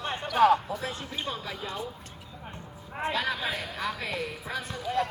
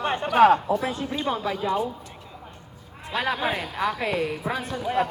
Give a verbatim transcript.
Offensive rebound by Jao. Wala pa rin. Okay, Bronson.